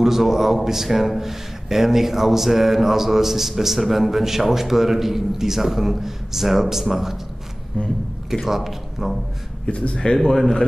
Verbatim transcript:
So auch ein bisschen ähnlich aussehen, also es ist besser, wenn, wenn Schauspieler die, die Sachen selbst macht. Mhm. Geklappt. No. Jetzt ist Hellboy eine